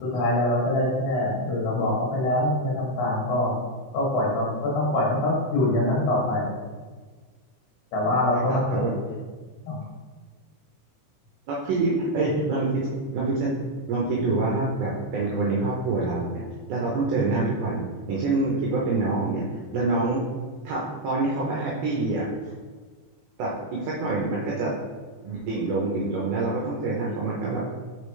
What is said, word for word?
สุดท้ายแล้วเราก็ได้แค่เออเราบอกเขาไปแล้วไม่ต้องตามก็ก็ปล่อยเขาก็ต้องปล่อยให้เขาอยู่อย่างนั้นต่อไปแต่ว่าเราก็ไม่เคยเราคิดเป็นลองคิดลองคิดลองคิดดูว่าถ้าแบบเป็นคนในครอบครัวเราเนี่ยแล้วเราต้องเจอหน้าทุกวันอย่างเช่นคิดว่าเป็นน้องเนี่ยแล้วน้องถ้าตอนนี้เขาก็แฮปปี้ดีอะแต่อีกสักหน่อยมันก็จะดิ่งลงดิ่งลงแล้วเราก็ต้องเจอหน้าเขามันก็แบบ